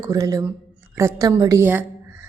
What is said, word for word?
குரலும் ரத்தம் வடிய